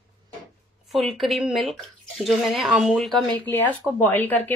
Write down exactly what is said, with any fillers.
full cream milk, जो मैंने अमूल का मिल्क लिया है उसको बॉईल करके